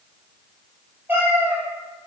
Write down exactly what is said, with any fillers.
(no speech)